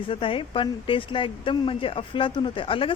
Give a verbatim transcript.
दिसत आहे, पण टेस्टला एकदम म्हणजे अफलातून होते, अलगच